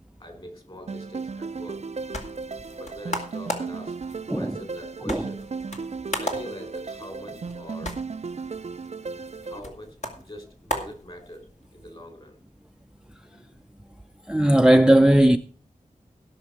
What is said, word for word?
I make small mistakes at work, but when I stop and ask myself that question, I realize that how much or how much just does it matter in the long run. Uh, right away